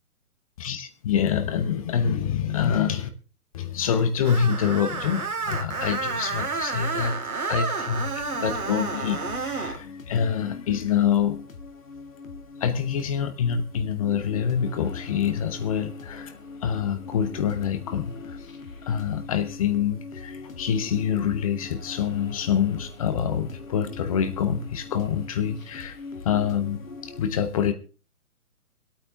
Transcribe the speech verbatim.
Yeah, and, and uh, sorry to interrupt you. Uh, I just want to say that I think Bad Bunny uh, is now. I think he's in, in, in another level because he is as well a cultural icon. Uh, I think he's even released some songs about Puerto Rico, his country, um, which are political.